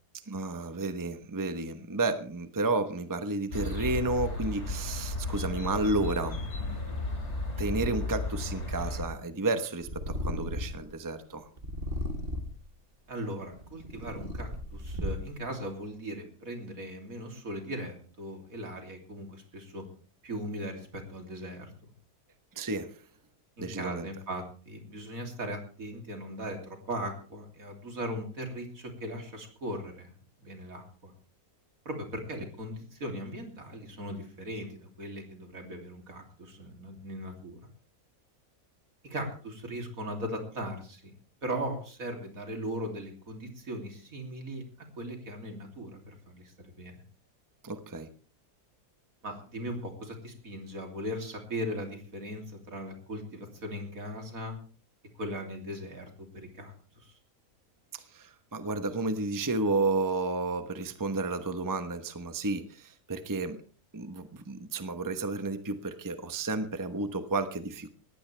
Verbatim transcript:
Ah, vedi, vedi. Beh, mhmm, però mi parli di terreno, quindi scusami, ma allora tenere un cactus in casa è diverso rispetto a quando cresce nel deserto? Allora, coltivare un cactus in casa vuol dire prendere meno sole diretto e l'aria è comunque spesso più umida rispetto al deserto. Sì, In casa, decisamente. infatti, bisogna stare attenti a non dare troppa acqua e ad usare un terriccio che lascia scorrere bene l'acqua, proprio perché le condizioni ambientali sono differenti da quelle che dovrebbe avere un cactus in in natura. I cactus riescono ad adattarsi, però serve dare loro delle condizioni simili a quelle che hanno in natura per farli stare bene. Okay. Ma dimmi un po' cosa ti spinge a voler sapere la differenza tra la coltivazione in casa e quella nel deserto per i cactus? Ma guarda, come ti dicevo, per rispondere alla tua domanda, insomma sì, perché, mhmm, v v insomma vorrei saperne di più perché ho sempre avuto qualche diffi